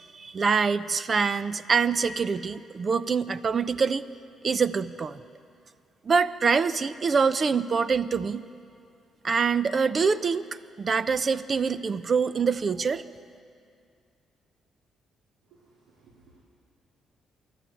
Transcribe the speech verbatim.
Lights, fans, and security working automatically is a good point. But privacy is also important to me. And uh, do you think data safety will improve in the future?